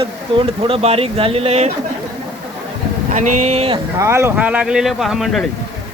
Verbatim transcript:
तोंड थोडं बारीक झालेलं आहे आणि हाल व्हा लागलेले पहा मंडळी.